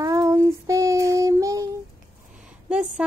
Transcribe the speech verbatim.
sounds they make, the sounds